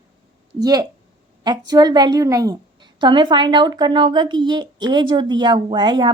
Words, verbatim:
ये actual value नहीं है। तो हमें फाइंड आउट करना होगा कि ये ए जो दिया हुआ है यहाँ